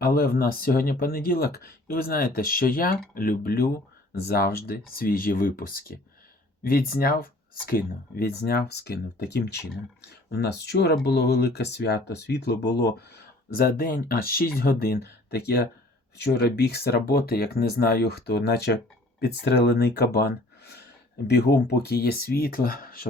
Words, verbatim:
Але в нас сьогодні понеділок, і ви знаєте, що я люблю завжди свіжі випуски. Відзняв, скинув, відзняв, скинув. Таким чином. У нас вчора було велике свято, світло було за день, а шість годин. Так я вчора біг з роботи, як не знаю хто, наче підстрелений кабан. Бігом, поки є світло, щоб